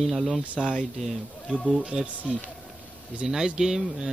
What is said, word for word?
alongside uh, Yobo F C. It's a nice game. Uh,